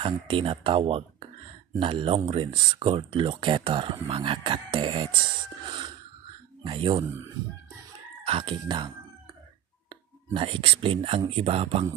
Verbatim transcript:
ang tinatawag na long range gold locator, mga ka-T H. Ngayon, aking nang na-explain ang iba pang